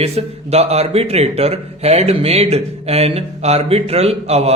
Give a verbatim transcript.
The arbitrator had made an arbitral award